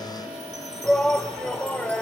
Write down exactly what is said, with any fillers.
(no speech)